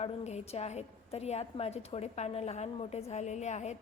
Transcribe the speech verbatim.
काढून घ्यायचे आहेत. तर यात माझे थोडे पानं लहान मोठे झालेले आहेत.